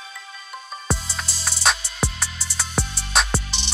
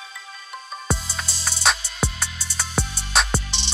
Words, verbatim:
(no speech)